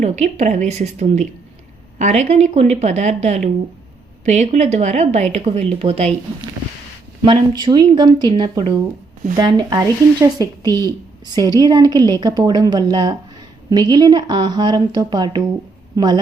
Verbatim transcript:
లోకి ప్రవేశిస్తుంది. అరగని కొన్ని పదార్థాలు పేగుల ద్వారా బయటకు వెళ్ళిపోతాయి. మనం చూయింగ్ గమ్ తిన్నప్పుడు దాన్ని అరిగించే శక్తి శరీరానికి లేకపోవడం వల్ల మిగిలిన ఆహారంతో పాటు మల